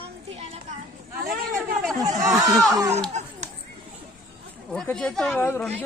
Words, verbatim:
ఒక చేత్తో కాదు రెండు